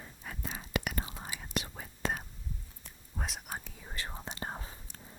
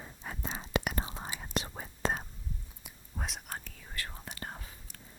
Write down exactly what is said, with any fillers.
and that an alliance with them was unusual enough